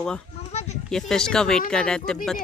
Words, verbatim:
हुआ ये फिश का वेट कर रहा है तिब्बत